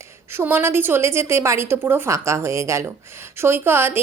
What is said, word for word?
সুমনাদি চলে যেতে বাড়ি তো পুরো ফাঁকা হয়ে গেল। সৈকত